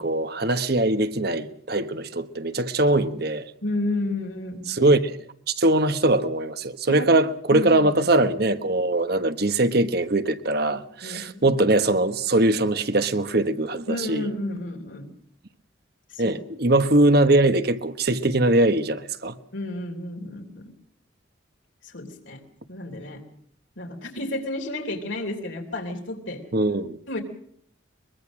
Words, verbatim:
こう、話し合いできないタイプの人ってめちゃくちゃ多いんで、うんうんすごいね、貴重な人だと思いますよ。それから、これからまたさらにね、こう、なんだろう、人生経験増えていったら、もっとね、そのソリューションの引き出しも増えていくはずだし、うんうんうんうん。そね、今風な出会いで結構奇跡的な出会いじゃないですか。う。うんうんうんうんうん。そうですね。なんでね、なんか大切にしなきゃいけないんですけど、やっぱね、人って、うん。でも